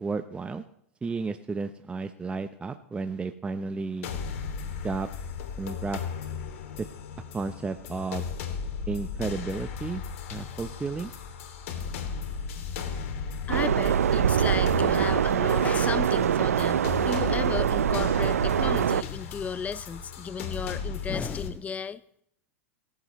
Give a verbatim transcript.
worthwhile. Seeing a student's eyes light up when they finally grab, I mean, grab the a concept of incredibility uh, fulfilling. I bet it's like you have unlocked something for them. Do you ever incorporate technology into your lessons given your interest in A I?